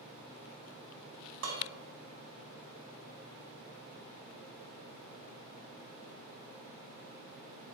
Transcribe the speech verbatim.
(no speech)